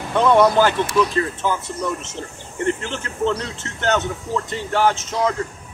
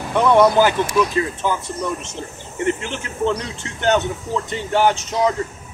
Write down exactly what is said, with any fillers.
Hello, I'm Michael Cook here at Thompson Motor Center. And if you're looking for a new two thousand fourteen Dodge Charger,